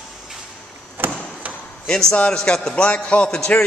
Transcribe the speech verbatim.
Inside it's got the black cloth interior.